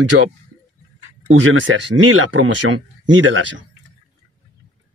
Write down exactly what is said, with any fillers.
job où je ne cherche ni la promotion ni de l'argent.